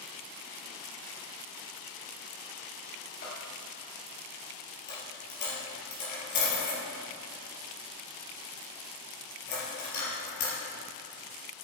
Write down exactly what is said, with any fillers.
(no speech)